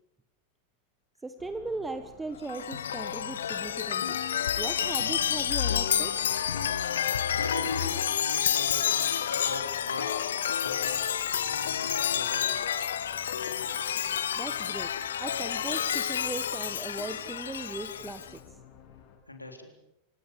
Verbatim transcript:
Sustainable lifestyle choices contribute significantly. What habits have you adopted? That's great. I compost kitchen waste and avoid single use plastics. Fantastic.